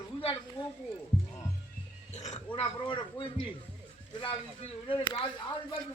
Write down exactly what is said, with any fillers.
ગુજરાત મોકું ઓના પ્રમાણે કોઈ બી પેલા આ બાજુ